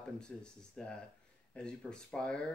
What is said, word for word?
happens is, is that as you perspire,